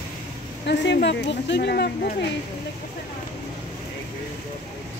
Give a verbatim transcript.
Kasi MacBook. Doon yung MacBook eh.